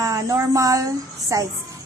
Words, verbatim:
uh, normal size.